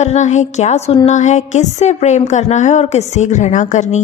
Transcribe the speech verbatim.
करना है, क्या सुनना है, किससे प्रेम करना है और किससे घृणा करनी है।